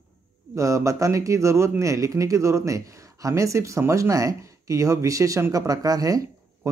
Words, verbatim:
बताने की ज़रूरत नहीं है, लिखने की ज़रूरत नहीं। हमें सिर्फ समझना है कि यह विशेषण का प्रकार है